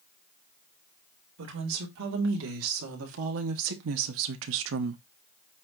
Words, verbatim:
But when Sir Palomides saw the falling of sickness of Sir Tristram,